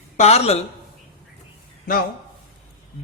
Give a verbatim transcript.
parallel. Now